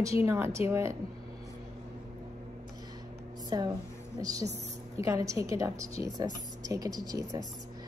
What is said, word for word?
Would you not do it? So it's just, you got to take it up to Jesus. Take it to Jesus.